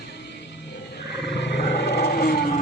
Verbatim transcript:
(no speech)